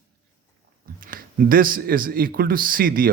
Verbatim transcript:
This is equal to C, the